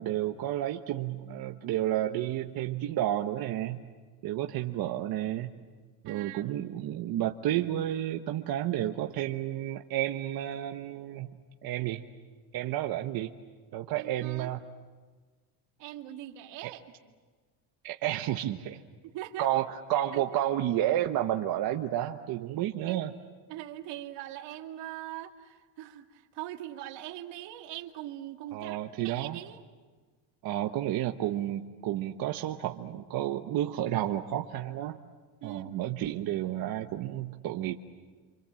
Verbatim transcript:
đều có lấy chung, ờ, đều là đi thêm chuyến đò nữa nè, đều có thêm vợ nè, rồi cũng bà Tuyết với Tấm Cám đều có thêm em, ờ, em gì, em đó là anh gì, đâu có Em em, ờ, ờ, em của dì ghẻ. em, em gì vậy? con con của con của gì ghẻ mà mình gọi là cái gì ta, tôi cũng biết Em nữa. thì gọi là em, ờ, thôi thì gọi là em đi, em cùng cùng cha Ờ, cùng thì mẹ đó. đi. Ờ, có nghĩa là cùng cùng có số phận, có bước khởi đầu là khó khăn đó. Ờ, Ừ. Mọi chuyện đều ai cũng tội nghiệp.